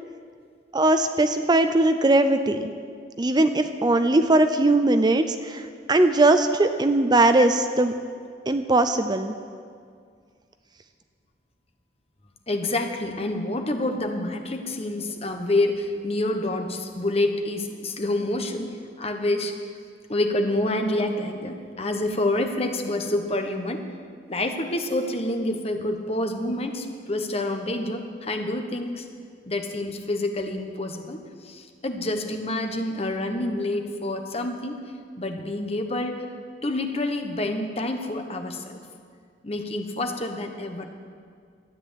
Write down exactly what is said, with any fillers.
or specified to the gravity, even if only for a few minutes, and just to embarrass the impossible. Exactly. And what about the Matrix scenes uh, where Neo dodges bullet is slow motion? I wish we could move and react like that, as if our reflex were superhuman. Life would be so thrilling if we could pause moments, twist around danger, and do things that seems physically impossible. Uh, just imagine uh, running late for something, but being able to literally bend time for ourselves, making faster than ever.